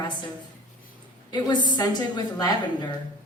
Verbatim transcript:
aggressive. It was scented with lavender.